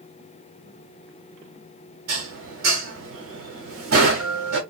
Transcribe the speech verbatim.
(no speech)